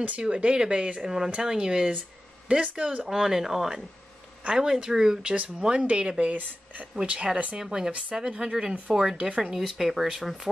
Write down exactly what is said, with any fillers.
into a database, and what I'm telling you is this goes on and on. I went through just one database which had a sampling of seven hundred four different newspapers from